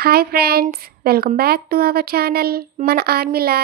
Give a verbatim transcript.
Hi friends, welcome back to our channel మన army life.